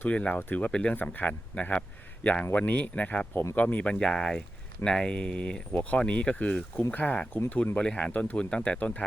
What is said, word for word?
ทุเรียนเราถือว่าเป็นเรื่องสำคัญนะครับอย่างวันนี้นะครับผมก็มีบรรยายในหัวข้อนี้ก็คือคุ้มค่าคุ้มทุนบริหารต้นทุนตั้งแต่ต้นทาง